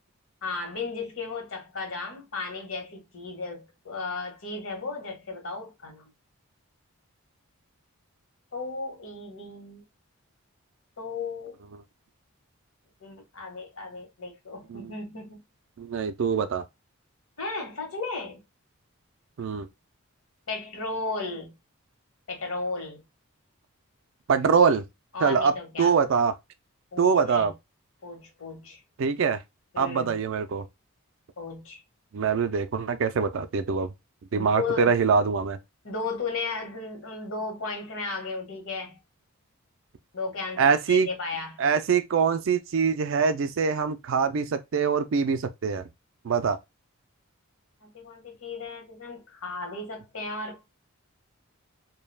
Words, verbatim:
हाँ, बिन जिसके हो चक्का जाम, पानी जैसी चीज है, अ, चीज है वो, झट से बताओ उसका नाम। तो इजी। तो हाँ, हम्म, आगे आगे देख लो। हम्म, नहीं तू बता। है सच में। हम्म। पेट्रोल। पेट्रोल। पेट्रोल। और चल नहीं अब तो क्या। तू बता। तू पूछ बता अब। पूछ पूछ। ठीक है। अब हम्म। बताइए मेरे को। पूछ। मैं भी देखूँ ना कैसे बताती है तू अब। दिमाग तो तेरा दो। हिला दूंगा मैं। दो तूने, दो पॉइंट से मैं आगे हूँ, ठीक है। दो के आंसर ऐसी नहीं दे पाया। ऐसी कौन सी चीज है जिसे हम खा भी सकते हैं और पी भी सकते हैं? बता। ऐसी कौन सी चीज है जिसे हम खा भी सकते हैं और